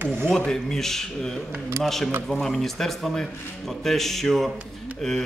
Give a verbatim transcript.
угоди між нашими двома міністерствами про те, що